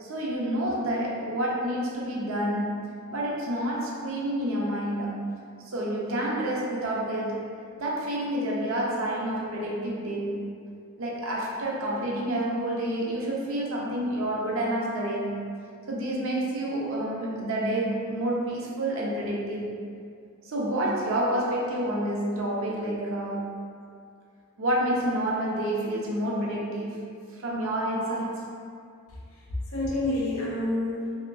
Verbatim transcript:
So you know that what needs to be done, but it's not screaming in your mind. So you can rest without guilt. That feeling is a real sign of productive day. Like after completing a whole day, you should feel something you are good enough the day. So this makes you um, the day more peaceful and predictive. So what's your perspective on this topic? Like uh, what makes a normal day feels more predictive from your insights? Certainly. Um,